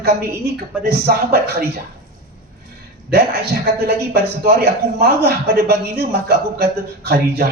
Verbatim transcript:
kambing ini kepada sahabat Khadijah. Dan Aisyah kata lagi, pada satu hari aku marah pada baginda, maka aku berkata, Khadijah